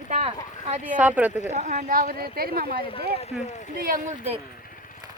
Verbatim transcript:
சாப்பிட்றதுக்கு. அவரு பெரியமா மாதிரி இது எங்களுக்கு